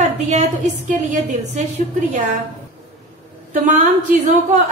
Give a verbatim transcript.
कर दिया है, तो इसके लिए दिल से शुक्रिया। तमाम चीजों को